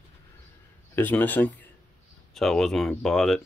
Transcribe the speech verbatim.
is missing. That's how it was when we bought it.